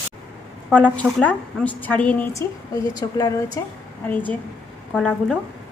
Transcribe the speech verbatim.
কলার ছোকলা আমি ছাড়িয়ে নিয়েছি, ওই যে ছোকলা রয়েছে আর এই যে কলাগুলো